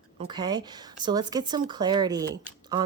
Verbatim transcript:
Okay, so let's get some clarity on